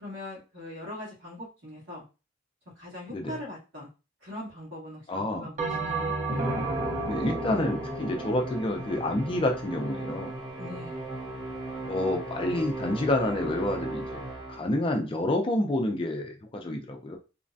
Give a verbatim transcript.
그러면 그 여러 가지 방법 중에서 좀 가장 네네. 효과를 봤던 그런 방법은 혹시 어떤 아. 방법이실까요? 네 일단은 특히 이제 저 같은 경우는 그 암기 같은 경우에요. 네. 어 빨리 단시간 안에 외워야 되면 이제 가능한 여러 번 보는 게 효과적이더라고요.